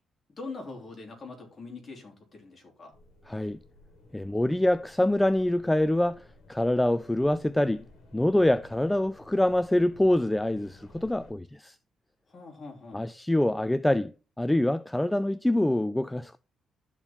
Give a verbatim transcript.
どんな方法で仲間とコミュニケーションを取ってるんでしょうか？はい。えー森や草むらにいるカエルは体を震わせたり、喉や体を膨らませるポーズで合図することが多いです。はあはあはあ。足を上げたり、あるいは体の一部を動かす